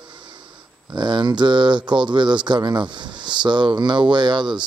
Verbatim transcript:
and uh, cold weather's coming up, so no way others